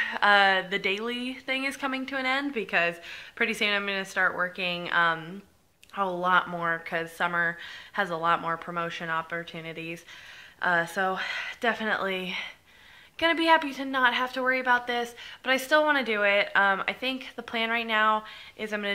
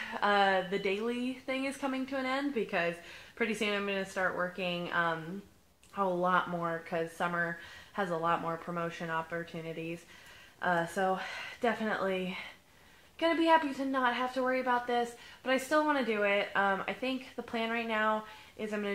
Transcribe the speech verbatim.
uh, the daily thing is coming to an end, because pretty soon I'm going to start working um, a lot more, because summer has a lot more promotion opportunities. Uh, so definitely gonna be happy to not have to worry about this, but I still want to do it. Um, I think the plan right now is I'm gonna